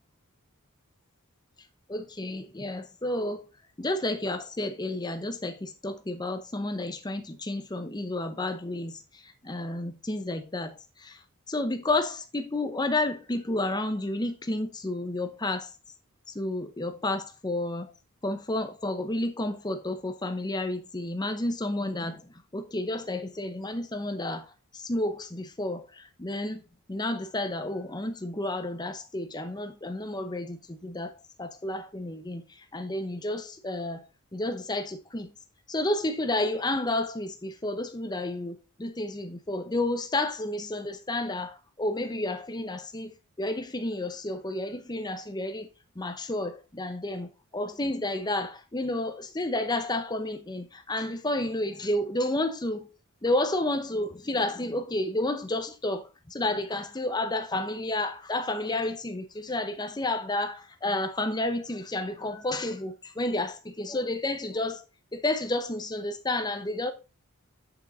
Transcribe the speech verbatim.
Okay, yeah. So just like you have said earlier, just like you talked about someone that is trying to change from ego or bad ways, and things like that. So because people, other people around you really cling to your past, to your past for comfort, for really comfort or for familiarity. Imagine someone that, okay, just like you said, imagine someone that smokes before, then you now decide that, oh, I want to grow out of that stage. I'm not I'm no more ready to do that particular thing again. And then you just uh you just decide to quit. So those people that you hang out with before, those people that you do things with before, they will start to misunderstand that, oh, maybe you are feeling as if you're already feeling yourself, or you're already feeling as if you're already mature than them, or things like that. You know, things like that start coming in, and before you know it, they they want to, they also want to feel as if, okay, they want to just talk so that they can still have that familiar, that familiarity with you, so that they can still have that uh, familiarity with you and be comfortable when they are speaking. So they tend to just, they tend to just misunderstand, and they just